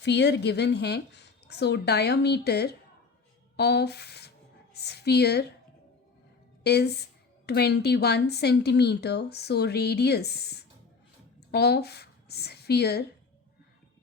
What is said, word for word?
sphere given है. So diameter of sphere is twenty-one centimeter. So radius of sphere